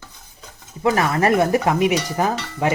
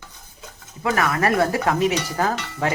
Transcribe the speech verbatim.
இப்போ நான் அனல் வந்து கம்மி வச்சு தான் வறு